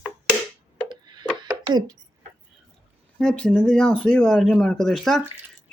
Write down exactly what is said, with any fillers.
Hep, hepsine de yan suyu vereceğim arkadaşlar.